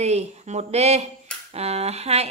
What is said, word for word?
một D, à, hai